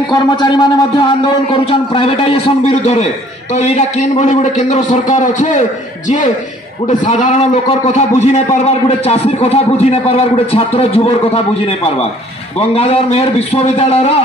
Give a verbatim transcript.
कर्मचारी माने मध्य आंदोलन करूछन प्राइवेटाइजेशन विरुद्ध रे तो एटा केन भली गुटे केंद्र सरकार अच्छे जे गुटे साधारण लोकर कथा बुझी नहीं पारबार गुटे चाषीर कथा बुझी नहीं पारबार गुटे छात्र युवर कथा बुझी नहीं पारबार। गंगाधर मेहर विश्वविद्यालय